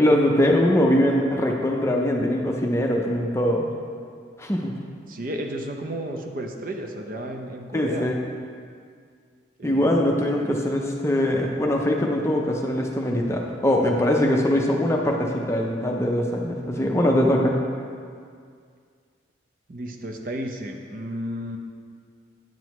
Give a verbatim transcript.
Los de T uno viven recontra bien, tienen cocinero, tienen todo. Sí, ellos son como superestrellas allá en, en sí, sí. Igual no tuvieron que hacer este... Bueno, Faker no tuvo que hacer el esto militar. Oh, me parece que solo hizo una partecita de dos años. Así que, bueno, te toca. Listo, esta dice... Mmm...